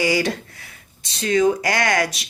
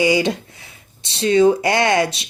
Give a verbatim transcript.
to edge